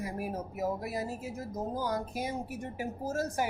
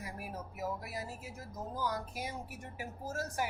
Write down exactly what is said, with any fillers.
हमें उपयोग, यानी कि जो दोनों आंखें हैं उनकी जो टेम्पोरल साइड